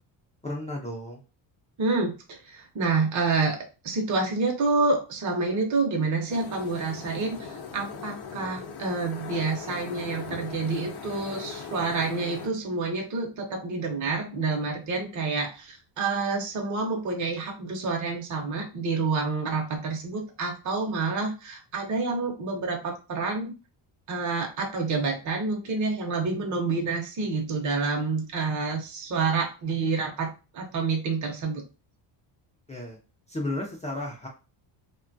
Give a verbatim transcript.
Pernah dong. Mmm. Nah, eee, situasinya tuh selama ini tuh gimana sih yang kamu rasain? Apakah, eee, biasanya yang terjadi itu suaranya itu semuanya tuh tetap didengar? Dalam artian kayak, eee, semua mempunyai hak bersuara yang sama di ruang rapat tersebut atau malah ada yang beberapa peran, eee, atau jabatan mungkin ya yang lebih mendominasi gitu dalam, eee, suara di rapat atau meeting tersebut? Oke, sebenarnya secara hak